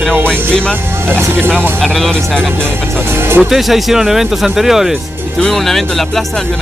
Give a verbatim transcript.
Tenemos buen clima, así que esperamos alrededor de esa cantidad de personas. Ustedes ya hicieron eventos anteriores. Y tuvimos un evento en la plaza el viernes